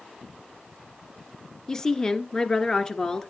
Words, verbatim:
You see him, my brother Archibald,